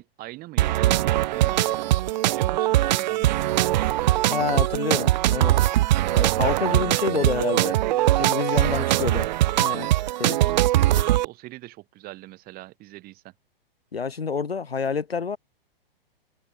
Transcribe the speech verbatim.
Ayna mıydı? Ha, hatırlıyorum. Halka gibi bir şeydi o da herhalde. Televizyondan çıkıyordu. Evet. O seri de çok güzeldi mesela izlediysen. Ya şimdi orada hayaletler var.